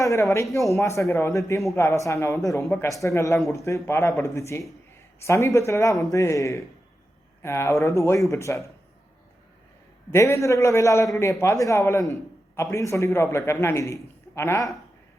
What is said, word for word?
ஆகிற வரைக்கும் உமாசங்கரை வந்து திமுக அரசாங்கம் வந்து ரொம்ப கஷ்டங்கள்லாம் கொடுத்து பாடாப்படுத்துச்சு. சமீபத்தில் தான் வந்து அவர் வந்து ஓய்வு பெற்றார். தேவேந்திர குல வேளாளர்களுடைய பாதுகாவலன் அப்படின்னு சொல்லிக்கிறாப்புல கருணாநிதி. ஆனால்